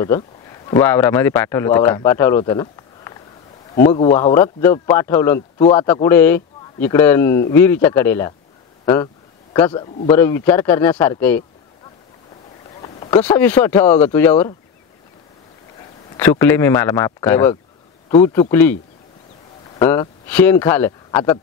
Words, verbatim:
वावरामध्ये पाठवलं वावरात पाठवलं होतं ना. मग वावरात जर पाठवलं तू आता कुठे इकडे विहिरीच्या कडेला कस बरं विचार करण्यासारखं आहे. कसा विश्वास ठेवा ग तुझ्यावर. चुकले मी मला माफ कर. बघ तू चुकली शेण खाल आता